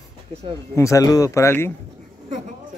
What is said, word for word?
Un saludo para alguien.